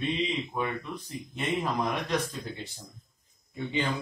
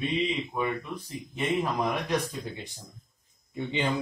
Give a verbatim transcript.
B equal to सी, यही हमारा justification है, क्योंकि हम